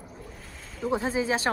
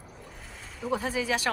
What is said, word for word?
如果他这家上